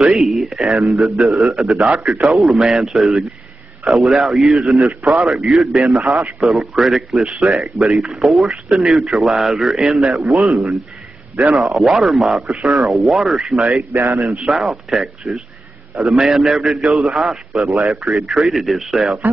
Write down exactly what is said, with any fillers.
see. And the, the, the doctor told the man, says, uh, without using this product, you'd be in the hospital critically sick. But he forced the neutralizer in that wound. Then a water moccasin or a water snake down in South Texas, uh, the man never did go to the hospital after he had treated himself.